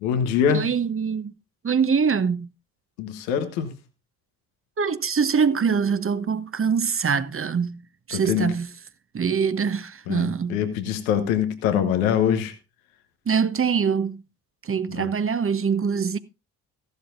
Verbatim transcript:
Bom dia, Oi, bom dia. tudo certo? Ai, tudo tranquilo, eu tô um pouco cansada. Tá tendo, Sexta-feira. é, ah, eu ia pedir se tá tendo que trabalhar hoje. Eu tenho, tenho que trabalhar hoje, inclusive.